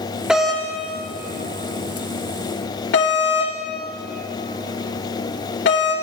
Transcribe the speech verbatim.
(no speech)